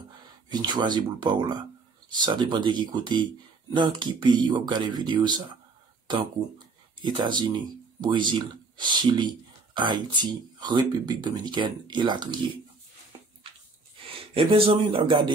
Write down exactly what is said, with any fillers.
vin choisi pour le pas là. Ça dépend de qui côté, dans qui pays vous regardez vidéo ça. Tant que États-Unis, Brésil, Chili, Haïti, République Dominicaine et la trier. Et bien, on a regardé